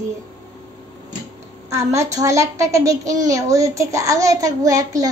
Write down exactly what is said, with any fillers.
আমার ছ লাখ টাকা দেখে নিলে ওদের থেকে আগে থাকবো এক লাখ